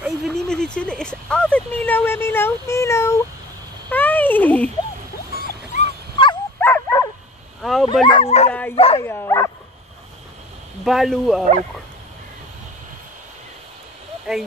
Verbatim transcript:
Even niet met die chillen is altijd Milo, hè Milo? Milo! Hey! Oh, Baloo, ja, jij ook. Baloo ook.